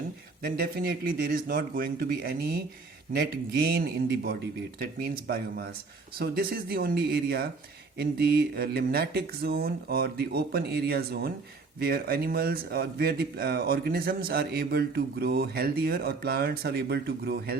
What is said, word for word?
then definitely there is not going to be any net gain in the body weight. That means biomass. So this is the only area in the uh, limnatic zone or the open area zone where animals, uh, where the uh, organisms are able to grow healthier, or plants are able to grow healthier.